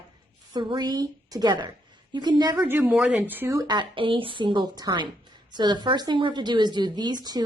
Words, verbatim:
three together. You can never do more than two at any single time. So the first thing we have to do is do these two